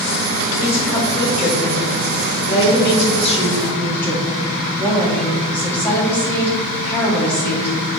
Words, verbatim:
Peter cut through the dripping, laid the meat of the shoes with new drip, one onion, some celery seed, caraway seed,